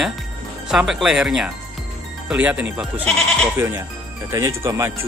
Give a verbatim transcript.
sampai ke lehernya. Terlihat ini bagus ini profilnya. Dadanya juga maju.